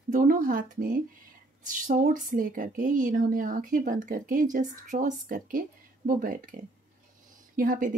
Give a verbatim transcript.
दोनों हाथ में शॉर्ट्स लेकर के इन्होंने आंखें बंद करके जस्ट क्रॉस करके वो बैठ गए। यहाँ पे